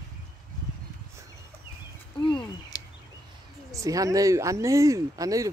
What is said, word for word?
Mm. See, I knew, I knew, I knew to